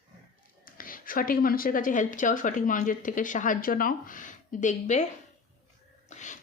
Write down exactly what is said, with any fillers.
সঠিক মানুষের কাছে হেল্প চাও, সঠিক মানুষের থেকে সাহায্য নাও, দেখবে